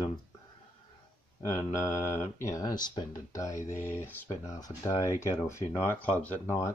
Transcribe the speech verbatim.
them. And, uh, you know, spend a day there, spend half a day, go to a few nightclubs at night.